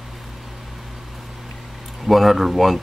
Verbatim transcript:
one hundred one